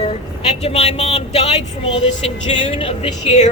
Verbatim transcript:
After my mom died from all this in June of this year.